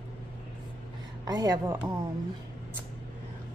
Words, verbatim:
I have a um